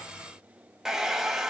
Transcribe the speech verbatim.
(no speech)